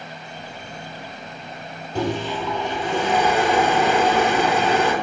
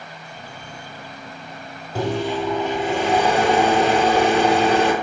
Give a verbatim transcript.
(no speech)